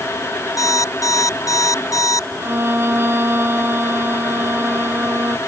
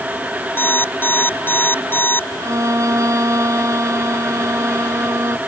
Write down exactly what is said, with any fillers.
(no speech)